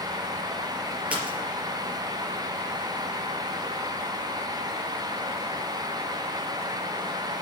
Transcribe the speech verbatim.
(no speech)